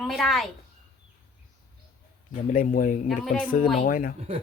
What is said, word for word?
ไม่ได้ยังไม่ได้มวยมีคนซื้อน้อยนะ